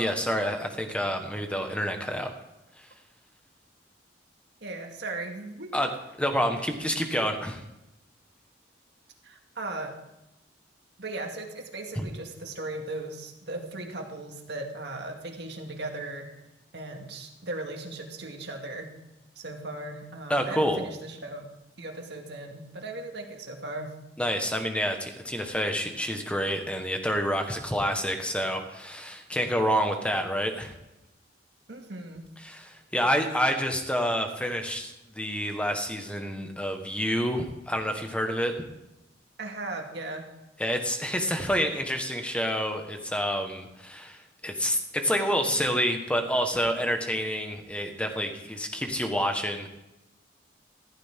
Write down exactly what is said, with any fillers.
Yeah, sorry, I, I think uh, maybe the internet cut out. Yeah, sorry. Uh, no problem. Keep just keep going. Uh, but yeah, so it's it's basically just the story of those the three couples that uh, vacation together and their relationships to each other so far. Um, oh, cool. I haven't finished the show, a few episodes in, but I really like it so far. Nice. I mean, yeah, T Tina Fey, she, she's great, and yeah, thirty Rock is a classic, so can't go wrong with that, right? Mm-hmm. Yeah, I, I just uh, finished the last season of You. I don't know if you've heard of it. I have, yeah. Yeah, it's it's definitely an interesting show. It's um, it's it's like a little silly, but also entertaining. It definitely keeps you watching.